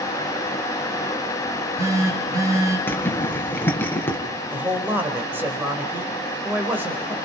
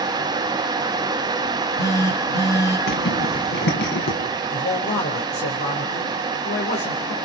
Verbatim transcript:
A whole lot of it, said Ronicky. Boy, wasn't it fun.